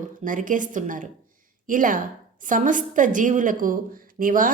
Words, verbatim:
నరికేస్తున్నారు. ఇలా సమస్త జీవులకు నివాస